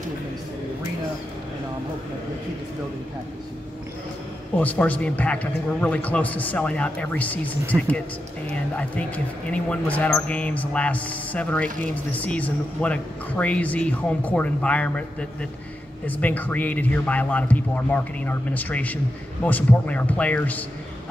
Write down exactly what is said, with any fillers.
improvements to the arena, and I'm hoping that we'll keep this building packed this season. Well, as far as being packed, I think we're really close to selling out every season ticket. And I think if anyone was at our games the last seven or eight games this season, what a crazy home court environment that, that has been created here by a lot of people, our marketing, our administration, most importantly, our players.